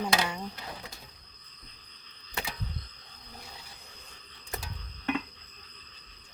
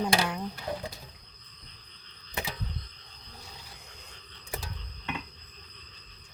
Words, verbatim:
มันล้าง